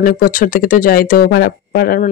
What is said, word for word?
অনেক বছর থেকে তো যাই, তো ভাড়া পাড়ার